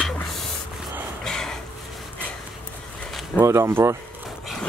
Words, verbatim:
Well done, bro.